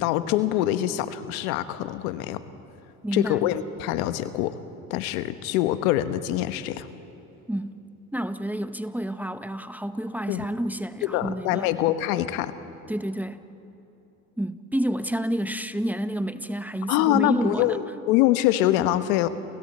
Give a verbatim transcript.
到中部的一些小城市啊可能会没有，这个我也不太了解过，但是据我个人的经验是这样。嗯，那我觉得有机会的话，我要好好规划一下路线，嗯、然后、那个、来美国看一看。对对对，嗯，毕竟我签了那个十年的那个美签，还一次都没用过呢。哦，那不用，不用确实有点浪费了。